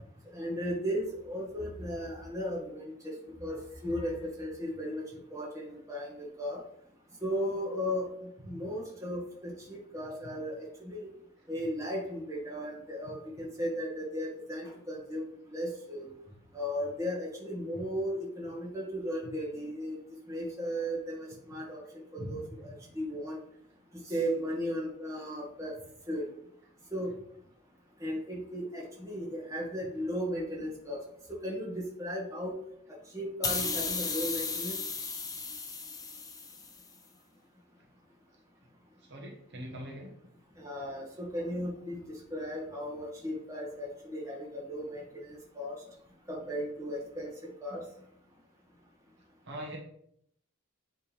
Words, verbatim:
And uh, there is also uh, another argument just because fuel efficiency is very much important in buying a car. So uh, most of the cheap cars are actually a light in weight, and uh, we can say that they are designed to consume less fuel. Or they are actually more economical to run daily. This makes uh, them a smart option for those who actually want to save money on uh, fuel. So and it, it actually has that low maintenance cost. So can you describe how a cheap car is having a low maintenance? Sorry, can you come again? Uh, so can you please describe how a cheap car is actually having a low maintenance cost compared to expensive cars? Ah, yeah.